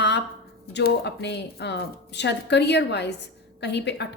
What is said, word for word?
आप जो अपने शायद करियर वाइज कहीं पे